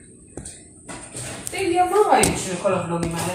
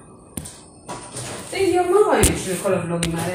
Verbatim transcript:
תגיד, יום לא ראיתי של כל הבלוגים האלה.